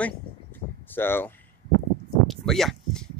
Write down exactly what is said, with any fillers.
So, but yeah,